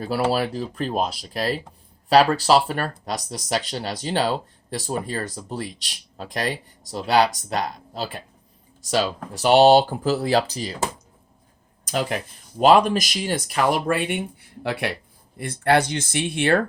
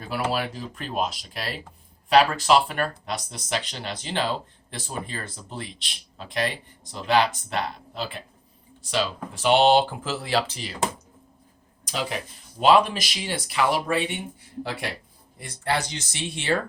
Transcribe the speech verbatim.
You're going to want to do a pre-wash, okay? Fabric softener, that's this section, as you know. This one here is the bleach, okay? So that's that. Okay, so it's all completely up to you. Okay, while the machine is calibrating, okay, is as you see here,